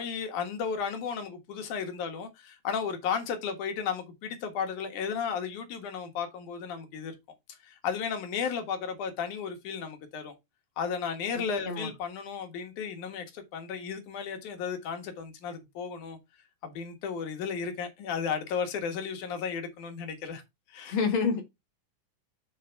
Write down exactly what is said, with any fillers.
அந்த ஒரு அனுபவம் நமக்கு புதுசா இருந்தாலும், ஆனா ஒரு கான்செர்ட்ல போயிட்டு நமக்கு பிடித்த பாடல்கள் எதுனா அத YouTubeல நம்ம பார்க்கும்போது நமக்கு இது இருக்கும். அதுவே நம்ம நேர்ல பார்க்குறப்ப அது தனி ஒரு ஃபீல் நமக்கு தரும். அத நான் நேர்ல நிச்சயமா. ஃபீல் பண்ணணும் அப்டின்ட்டு இன்னமும் எக்ஸ்பெக்ட் பண்றேன். இதுக்கு மேலயாச்சும் ஏதாவது கான்செர்ட் வந்துச்சுன்னா அதுக்கு போகணும் அப்டின்ட்டு ஒரு இதுல இருக்கேன். அது அடுத்த வருஷம் ரெசல்யூஷனா தான் எடுக்கணும்னு நெனைக்கிறேன்.